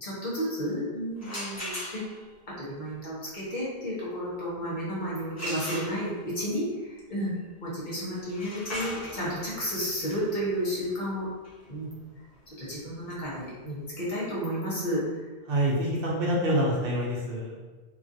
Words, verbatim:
ちょっとずつ、うん、であとリマインダーをつけてっていうところと、まあ、目の前に置いて忘れないうちに、うん、モチベーションが切れるうちにちゃんと着手するという習慣を、うん、ちょっと自分の中で身につけたいと思います。はい、ぜひ参考になったような幸いです。